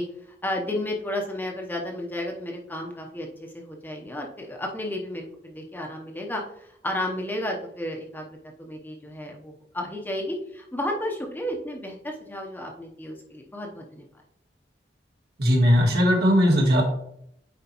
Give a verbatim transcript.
अ, दिन में थोड़ा समय अगर ज़्यादा मिल जाएगा तो मेरे काम काफ़ी अच्छे से हो जाएँगे और फिर अपने लिए भी मेरे को फिर देखिए आराम मिलेगा। आराम मिलेगा तो फिर एकाग्रता तो मेरी जो है वो आ ही जाएगी। बहुत-बहुत शुक्रिया इतने बेहतर सुझाव जो आपने दिए उसके लिए। बहुत-बहुत धन्यवाद। जी, मैं आशा करता हूँ मेरे सुझाव